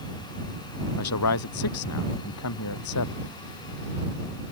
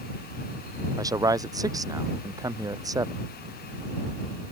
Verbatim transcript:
I shall rise at six now, and come here at seven.